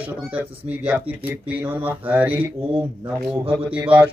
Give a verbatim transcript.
शतं तत्स्मै व्याप्ति दिव्यै नमः हरि ओम नमो भगवते वासुदेवाय।